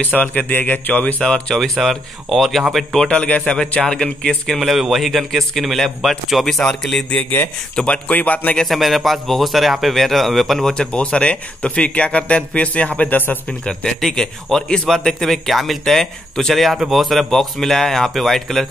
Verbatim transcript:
सवाल कर दिया गया चौबीस आवर चौबीस आवर और यहाँ पे टोटल गैस यहाँ पे चार गन के स्किन मिला है, वही गन के स्किन मिला है बट चौबीस आवर के लिए दिए गए। तो बट कोई बात नहीं गैस, मेरे पास बहुत सारे यहाँ पे वेपन वाउचर बहुत सारे, तो फिर क्या करते हैं फिर से यहाँ पे दस स्पिन करते हैं, ठीक है। और इस बार देखते हुए क्या मिलता है, तो चलिए यहाँ पे बहुत सारा बॉक्स मिला है, यहाँ पे व्हाइट कलर